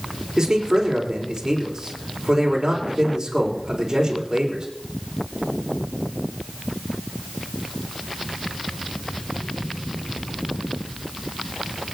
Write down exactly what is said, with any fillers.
To speak further of them is needless, for they were not within the scope of the Jesuit labors.